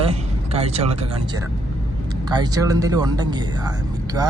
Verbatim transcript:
കാഴ്ചകളൊക്കെ കാണിച്ചു തരാം. കാഴ്ചകൾ എന്തെങ്കിലും ഉണ്ടെങ്കിൽ മിക്കവാറും